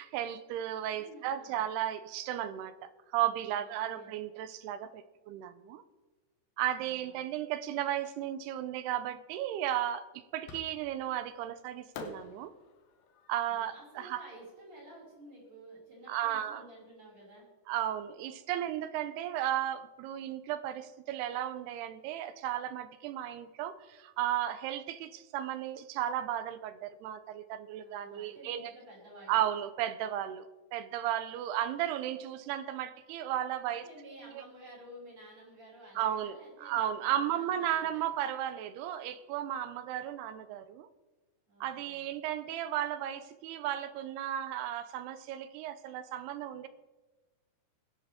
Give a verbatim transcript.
Health వైస్‌గా చాలా ఇష్టమనమాట. హాబీలాగా అదొక ఇంట్రెస్ట్ లాగా పెట్టుకున్నాను. అదేంటంటే ఇంకా చిన్న వయసు నుంచి ఉంది గాబట్టి ఆహ్, ఇప్పటికి నేను అది కొనసాగిస్తున్నాను. ఆహ్, అసలా హ ఆ ఇష్టం ఎలా వచ్చింది నీకు? చిన్నప్పటి నుంచి ఆ! ఉందంటున్నావు గదా! అవును. ఇష్టం ఎందుకంటే ఆహ్, ఇప్పుడు ఇంట్లో పరిస్థితులు ఎలా ఉండేయంటే చాలా మట్టికి మా ఇంట్లో ఆహ్, హెల్త్‌కి చ్ సంబంధించి చాలా బాధలు పడ్డారు. మా తల్లిదండ్రులు ఆ! గాని అంటే మీ లేదంటే ఇంట్లో పెద్దవాళ్ళు. అవును. పెద్దవాళ్ళు. పెద్దవాళ్ళు అందరూ నేను చూసినంత మట్టికి వాళ్ళ అంటే మీ వయసుకి అమ్మమ్మ గారు, మీ నానమ్మ గారు అలాగా? అవును. లేతే మీ అవును. అమ్మమ్మ గారు, అమ్మమ్మ, నాన్నమ్మ నానమ్మ గారా? పర్వాలేదు. ఎక్కువ మా అమ్మగారు, నాన్నగారు. అది ఓహో! ఏంటంటే వాళ్ళ వయసుకి, వాళ్ళకున్న ఆహ్, సమస్యలకి అసల సంబంధం ఉండేది